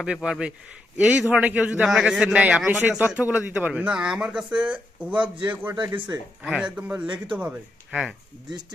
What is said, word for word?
পাবে পারবে এই ধরনের কেউ যদি আপনার কাছে নেয় আপনি সেই তথ্যগুলো দিতে পারবেন? না, আমার কাছে হুবাব যে কয়টা গেছে আমি একদম লিখিত ভাবে হ্যাঁ